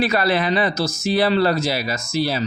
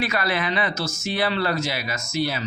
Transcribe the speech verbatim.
निकाले हैं ना, तो सी एम लग जाएगा, सी एम।